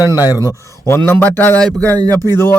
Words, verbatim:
ഉണ്ടായിരുന്നു. ഒന്നും പറ്റാതായി കഴിഞ്ഞപ്പോൾ ഇതുപോലെ